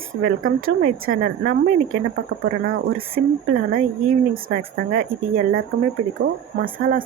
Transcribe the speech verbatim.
Welcome to my channel. நம்ம இன்றைக்கி என்ன பார்க்க போகிறோன்னா ஒரு சிம்பிளான ஈவினிங் ஸ்நாக்ஸ் தாங்க. இது எல்லாருக்குமே பிடிக்கும். மசாலா